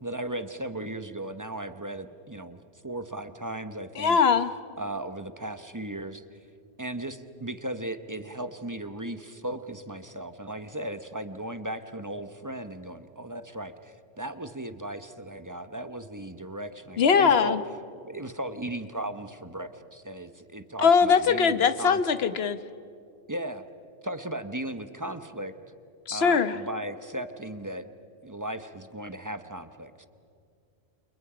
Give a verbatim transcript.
that I read several years ago, and now I've read it, you know, four or five times, I think, Yeah. uh, over the past few years, and just because it it helps me to refocus myself, and like I said, it's like going back to an old friend and going, "Oh, that's right. That was the advice that I got. That was the direction I got." It was Yeah. called it was called Eating Problems for Breakfast, and it's it talks Oh, about that's a dealing good with that sounds like a conflict. good Yeah, talks about dealing with conflict, uh, Sure. by accepting that life is going to have conflicts.